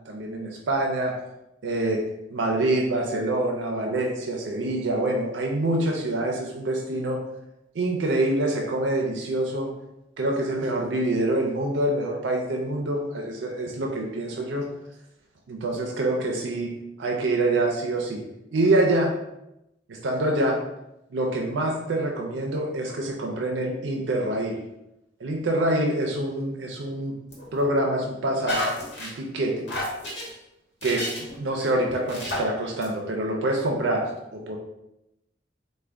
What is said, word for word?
también en España, eh, Madrid, Barcelona, Valencia, Sevilla, bueno, hay muchas ciudades, es un destino increíble, se come delicioso, creo que es el mejor vividero del mundo, el mejor país del mundo, es, es lo que pienso yo, entonces creo que sí, hay que ir allá sí o sí. Y de allá, estando allá, lo que más te recomiendo es que se compren el Interrail. El Interrail es un, es un programa, es un pasaje, un tiquete, que no sé ahorita cuánto estará costando, pero lo puedes comprar o por